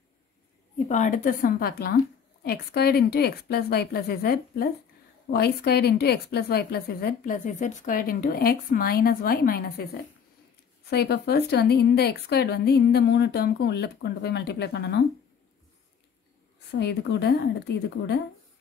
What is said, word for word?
இப்போ அடுத்த சம் பார்க்கலாம். x squared into x plus y plus z plus y squared into x plus y plus z plus z squared into x minus y minus z. So இப்போ first வந்து இந்த x squared வந்து இந்த மூணு டேர்முக்கும் உள்ளே கொண்டு போய் மல்டிப்ளை பண்ணணும். ஸோ இது கூட அடுத்து இது கூட